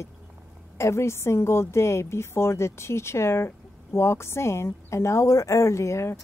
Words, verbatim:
every single day before the teacher walks in, an hour earlier,